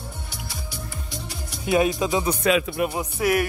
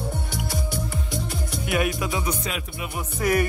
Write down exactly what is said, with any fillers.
E aí, tá dando certo pra vocês?